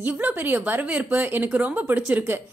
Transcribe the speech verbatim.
இவ்ளோ பெரிய வரவேற்பு எனக்கு ரொம்ப பிடிச்சிருக்கு.